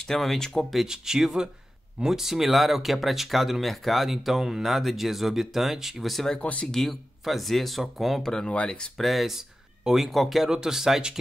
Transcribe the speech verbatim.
extremamente competitiva, muito similar ao que é praticado no mercado, então nada de exorbitante, e você vai conseguir fazer sua compra no AliExpress ou em qualquer outro site que